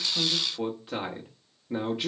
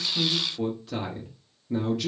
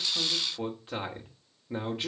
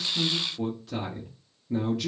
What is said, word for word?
six hundred foot tide. Now,